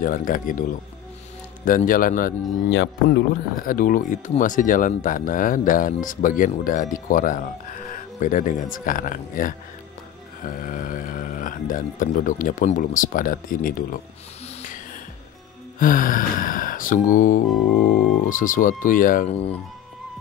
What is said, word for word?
jalan kaki dulu. Dan jalanannya pun dulu dulu itu masih jalan tanah dan sebagian udah dikoral, beda dengan sekarang ya. Uh, dan penduduknya pun belum sepadat ini dulu. Sungguh sesuatu yang